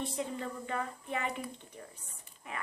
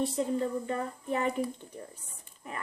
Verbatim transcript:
İşlerim de burada. Diğer gün gidiyoruz.